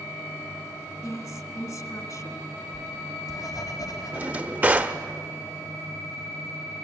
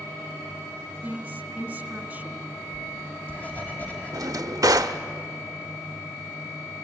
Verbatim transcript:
Next instruction.